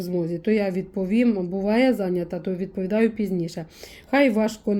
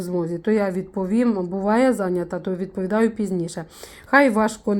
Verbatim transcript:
змозі, то я відповім, буває зайнята, то відповідаю пізніше. Хай важко